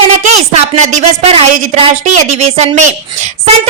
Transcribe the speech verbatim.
संगठन के स्थापना दिवस पर आयोजित राष्ट्रीय अधिवेशन में संत